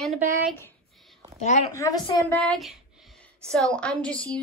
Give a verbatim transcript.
sandbag, but I don't have a sandbag, so I'm just using